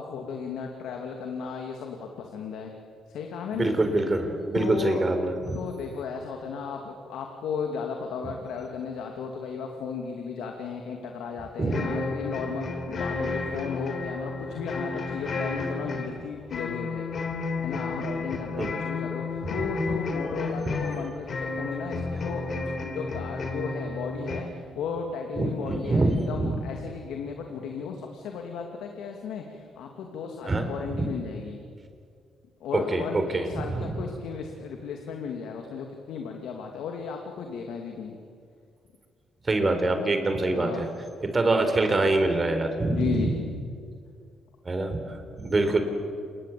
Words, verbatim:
Photo खींचना, travel करना ये सब बहुत पसंद है। सही कहा मैंने? बिल्कुल, बिल्कुल। बिल्कुल सही कहा तो आपने। तो देखो ऐसा होता है ना, आप आपको ज़्यादा पता होगा, ट्रैवल करने जाते हो तो कई बार फ़ोन गिर भी जाते हैं, कहीं टकरा जाते हैं, या फिर नॉर्मल बात हो गई, फ़ोन हो, कैमरा, कुछ भी हमारे चाहिए ट्रैवलिंग के दौरान गिरती ज़रूर है। है ना? आप राइडिंग कर रहे हो, कुछ भी कर रहे हो, तो जो मोटर वाला जो मान के चक्कर में ना, इसकी जो जो गार्ड जो है, बॉडी है, वो टाइटेनियम बॉडी है, एकदम ऐसे कि गिरने पर टूटेगी नहीं। वो सबसे बड़ी बात पता है क्या है इसमें? आपको दो साल की हाँ। वारंटी मिल जाएगी, और ओके, और ओके। एक साल की आपको इसकी रिप्लेसमेंट मिल जाएगा उसमें, जो कितनी बढ़िया बात है, और ये आपको कोई देगा भी नहीं। सही बात है आपकी, एकदम सही बात है। इतना तो आजकल कहाँ ही मिल रहा है यार, जी जी। है ना? बिल्कुल।